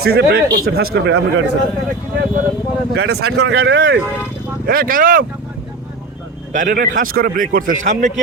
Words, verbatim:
সিজে ব্রেক করছে ফাঁস করবে আপনি গাড়ি গাড়ি সাইড করেন গাড়ি এ কেউ গাড়িটা ঠাস করে ব্রেক করছে সামনে কি